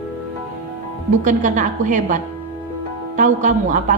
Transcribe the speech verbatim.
Bukan karena aku hebat. Tahu kamu apa